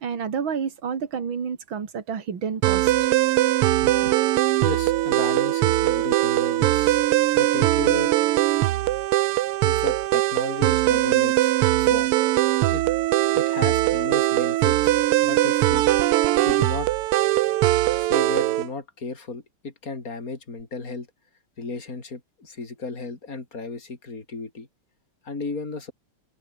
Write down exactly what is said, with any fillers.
And otherwise, all the convenience comes at a hidden cost. Yes, the balance is everything, I guess. The takeaway is that technology is double-edged sword. It, it has immense benefits, but if we, if we do not if we were not careful, it can damage mental health, relationship, physical health, and privacy, creativity, and even the